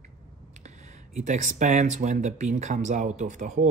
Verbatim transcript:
It expands when the pin comes out of the hole.